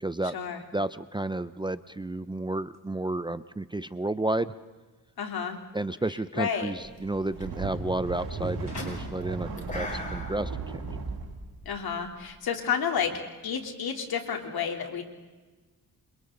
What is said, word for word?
'cause that Sure. that's what kind of led to more more, um, communication worldwide. Uh-huh. And especially with Right. countries, you know, that didn't have a lot of outside information let in, I think that's been a drastic change. Uh-huh. So it's kinda like each each different way that we